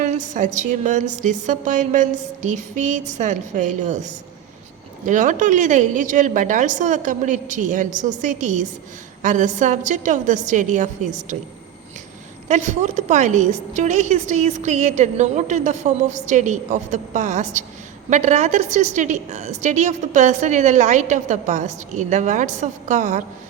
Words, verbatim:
achievements, disappointments, defeats and failures. Not only the individual but also the community and societies are the subject of the study of history. Then fourth point is, today history is created not in the form of study of the past but rather to study, uh, study of the present in the light of the past. In the words of Carr,